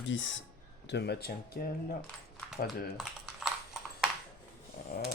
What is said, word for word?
dix de matière nickel. Pas de... Voilà.